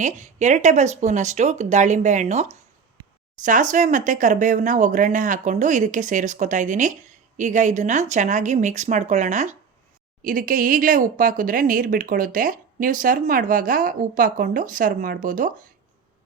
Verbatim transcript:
ಎರಡು ಟೇಬಲ್ ಸ್ಪೂನಷ್ಟು ದಾಳಿಂಬೆ ಹಣ್ಣು, ಸಾಸಿವೆ ಮತ್ತು ಕರಿಬೇವನ್ನ ಒಗ್ಗರಣೆ ಹಾಕ್ಕೊಂಡು ಇದಕ್ಕೆ ಸೇರಿಸ್ಕೊತಾ ಇದ್ದೀನಿ. ಈಗ ಇದನ್ನು ಚೆನ್ನಾಗಿ ಮಿಕ್ಸ್ ಮಾಡ್ಕೊಳ್ಳೋಣ. ಇದಕ್ಕೆ ಈಗಲೇ ಉಪ್ಪು ಹಾಕಿದ್ರೆ ನೀರು ಬಿಟ್ಕೊಳ್ಳುತ್ತೆ. ನೀವು ಸರ್ವ್ ಮಾಡುವಾಗ ಉಪ್ಪು ಹಾಕ್ಕೊಂಡು ಸರ್ವ್ ಮಾಡ್ಬೋದು.